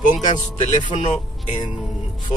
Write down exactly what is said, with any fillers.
Pongan su teléfono en